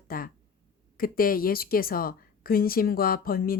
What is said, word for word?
하셨다. 그때 예수께서 근심과 번민